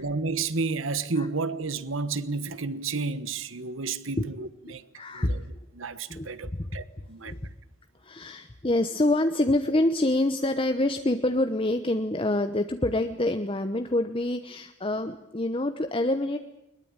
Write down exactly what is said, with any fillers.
That makes me ask you, what is one significant change you wish people would make in their lives to better protect the environment? Yes, so one significant change that I wish people would make in uh, the, to protect the environment would be, um, you know, to eliminate